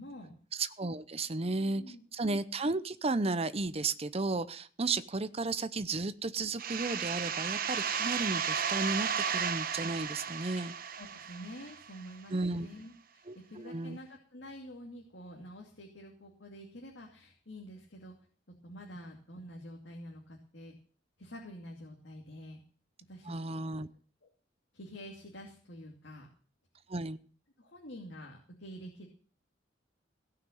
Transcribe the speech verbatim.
そうですね。そうね、短期間ならいいですけど、もしこれから先ずっと続くようであれば、やっぱりかなりのご負担になってくるんじゃないですかね。そうですね、そう思いまうん。すね。できるだうん。け長くないように、こう直していける方向でいければいいんですけど、ちょっとまだどんな状態なのかって手探りな状態で、私たちあ疲弊しだすというか、あ、はい。なんか本人が受け入れき